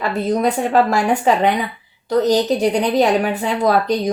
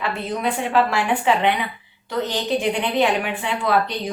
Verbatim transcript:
अब यू में से जब आप माइनस कर रहे हैं ना, तो ए के जितने भी एलिमेंट्स हैं वो आपके यू